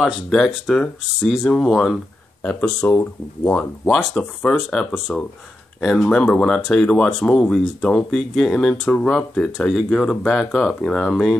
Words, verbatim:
Watch Dexter season one, episode one. Watch the first episode. And remember, when I tell you to watch movies, don't be getting interrupted. Tell your girl to back up, you know what I mean?